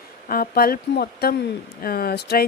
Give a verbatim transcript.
ఆ పల్ప్ మొత్తం స్ట్రైన్